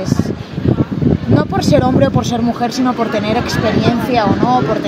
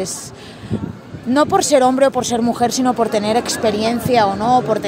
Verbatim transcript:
No por ser hombre o por ser mujer, sino por tener experiencia o no, por